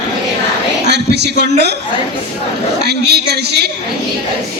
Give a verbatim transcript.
ಅರ್ಪಿಸಿಕೊಂಡು ಅಂಗೀಕರಿಸಿ